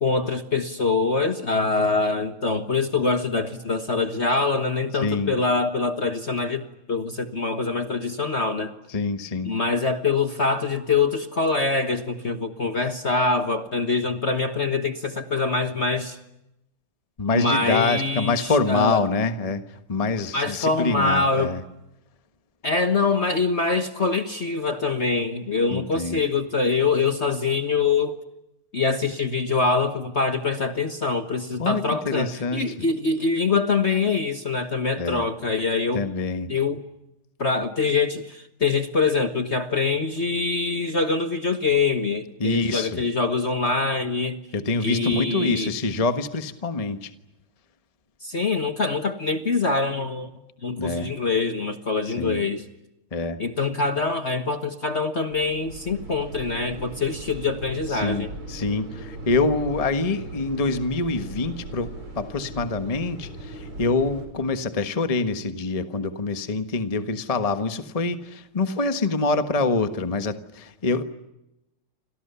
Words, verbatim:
com outras pessoas. Ah, então, por isso que eu gosto da questão da sala de aula, né? Nem tanto Sim, pela, pela tradicionalidade, por você uma coisa mais tradicional, né? sim, sim. Mas é pelo fato de ter outros colegas com quem eu vou conversar, vou aprender junto. Para mim, aprender tem que ser essa coisa mais, mais, Mais didática, mais mais, formal, ah, né? É, mais mais disciplinar. formal. É, É, não, ma- e mais coletiva também. Eu não entendo. consigo, tá? Eu, eu sozinho e assistir vídeo aula que eu vou parar de prestar atenção. Preciso estar Olha que trocando. E, interessante. e, e- e língua também é isso, né? Também é É, troca. E aí eu, também. eu pra, tem gente, tem gente, por exemplo, que aprende jogando videogame. Ele joga Isso. aqueles jogos online Eu tenho visto muito isso, esses e jovens principalmente. sim, nunca, nunca nem pisaram num, num curso de inglês, numa escola de Sim. inglês. Então, cada, um- é importante que cada um também se encontre, né? Encontre seu estilo de Sim, aprendizagem. sim. Eu aí em dois mil e vinte, pro- aproximadamente, eu comecei, até chorei nesse dia quando eu comecei a entender o que eles falavam. Isso foi, não foi assim de uma hora para outra, mas a- eu